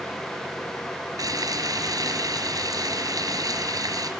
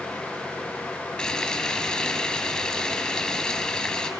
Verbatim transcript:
(no speech)